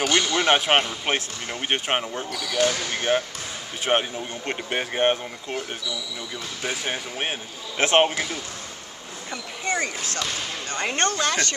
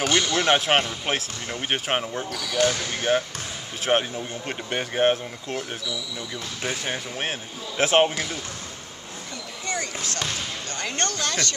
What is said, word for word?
We, we're not trying to replace them. You know, we're just trying to work with the guys that we got. Just try, you know, we're gonna put the best guys on the court that's gonna, you know, give us the best chance to win. And that's all we can do. Compare yourself to him, though. I know last year.